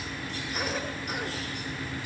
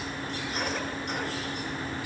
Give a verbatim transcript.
(no speech)